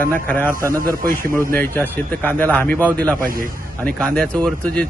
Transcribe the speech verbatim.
त्यांना खऱ्या अर्थानं जर पैसे मिळवून द्यायचे असतील तर कांद्याला हमी भाव दिला पाहिजे आणि कांद्याचं वरचं जे